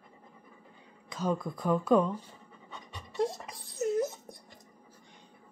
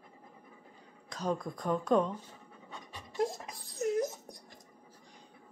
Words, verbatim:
Coco, Coco.